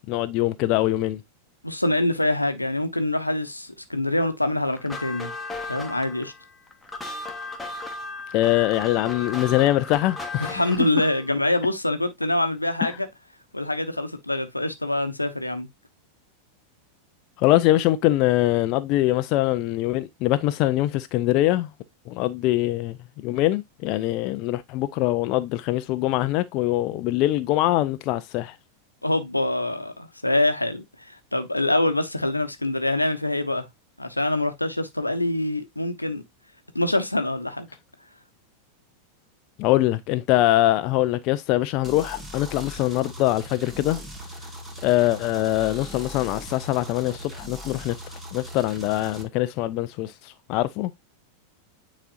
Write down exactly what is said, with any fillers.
نقعد يوم كده او يومين. بص انا ان في اي حاجه يعني، ممكن نروح حادث اسكندريه ونطلع منها على مكان تاني فاهم، عادي قشطه. آه يعني العم الميزانيه مرتاحه. الحمد لله. جمعيه بص انا كنت ناوي اعمل بيها حاجه والحاجه دي خلاص اتلغت، فقشطه بقى نسافر يا عم. خلاص يا باشا، ممكن آه، نقضي مثلا يومين، نبات مثلا يوم في اسكندريه ونقضي يومين، يعني نروح بكره ونقضي الخميس والجمعه هناك، وبالليل الجمعه نطلع الساحل. هوبا ساحل. طب الاول بس خلينا في اسكندريه، هنعمل فيها ايه بقى؟ عشان انا ما رحتش يا اسطى بقالي ممكن اتناشر سنه ولا حاجه. اقول لك انت، هقول لك يا اسطى يا باشا، هنروح هنطلع مثلا النهارده على الفجر كده. آه آه نوصل مثلا على الساعه سبعة تمانية الصبح، نط- نروح نفطر نفطر عند مكان اسمه البان سويسرا، عارفه؟